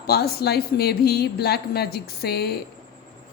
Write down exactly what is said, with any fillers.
past life में भी black magic से